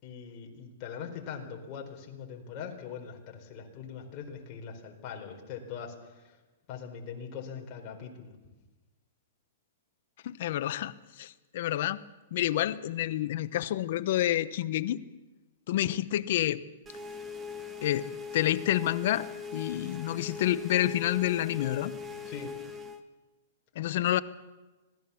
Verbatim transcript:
Y, y te alargaste tanto, cuatro o cinco temporadas, que bueno, las, terce- las últimas tres tenés que irlas al palo, ¿viste? Todas pasan veinte mil cosas en cada capítulo. Es verdad, es verdad. Mira, igual en el, en el caso concreto de Shingeki, tú me dijiste que eh, te leíste el manga y no quisiste el- ver el final del anime, ¿verdad? Sí. Entonces no lo